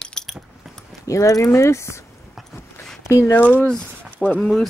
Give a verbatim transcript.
You love your moose? He knows what moose